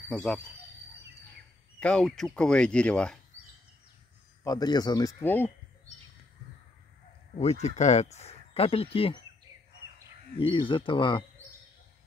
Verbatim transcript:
назад. Каучуковое дерево. Подрезанный ствол. Вытекают капельки. И из этого